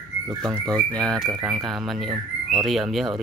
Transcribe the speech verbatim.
lubang bautnya ke rangka aman nih om, ori om ya, ori.